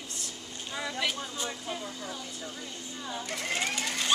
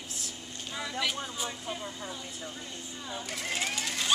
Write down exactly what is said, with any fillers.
That one will cover her window.